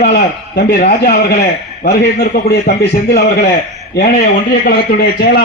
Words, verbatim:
தம்பி ராஜா அவர்களே, வருகை இருக்கக்கூடிய தம்பி செந்தில் அவர்களே, ஏனைய ஒன்றிய கழகத்துடைய செயலாளர்